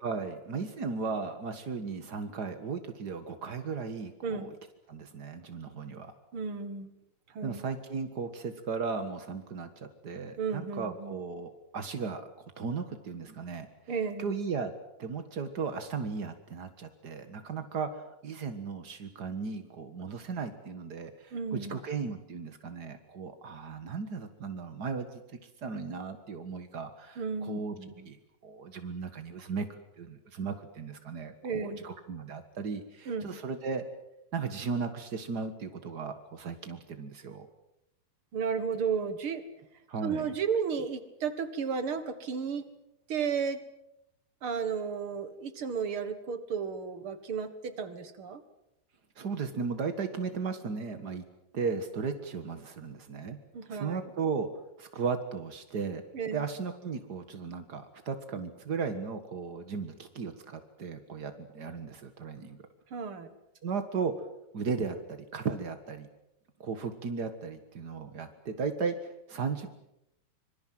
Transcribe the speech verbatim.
はい。ま、以前は、ま、週にさんかい、多い時ではごかいぐらい、こう、行うん。けてたんですね、ジムの方には。うん、はでもい。最近、こう、季節柄もう寒くなっちゃって、うん、ふなんか、んふん。こう、足が、こう、遠のくっていうんですかね。ええ。今日いいやって思っちゃうと、明日もいいやってなっちゃって、なかなか以前の習慣に、こう、戻せないっていうので、こう、自うん。己嫌悪っていうんですかね、こう、ああ、なんでだったんだろう、前はずっと来てたのになっていう思いが、うん、ふこう、日ん。々、こう、自分中に渦めくっていう渦巻くっていうんですかね、こう、自己ええ。嫌悪であったり、ちょっとうん。それで、なんか自信を無くしてしまうっていうことが、こう、最近起きてるんですよ。なるほど。ジその、はい。ジムに行った時は、なんか気に入って、あの、いつもやることが決まってたんですか？そうですね、もう大体決めてましたね。ま、行って、ストレッチをまずするんですね。うん、そのはい。後、スクワットをして、で、ええ。足の筋肉をちょっとなんか、ふたつかみっつぐらいの、こう、ジムの機器を使って、こう、ややるんですよ、トレーニング。はい。その後、腕であったり、肩であったり、こう、腹筋であったりっていうのをやって、大体さんじゅっ